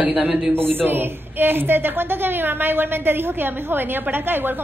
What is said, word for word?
Aquí también estoy un poquito... Sí, este, te cuento que mi mamá igualmente dijo que ya mi hijo venía para acá, igual con